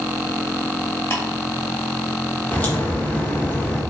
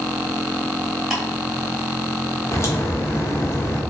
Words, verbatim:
(no speech)